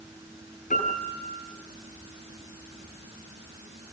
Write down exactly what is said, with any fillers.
(no speech)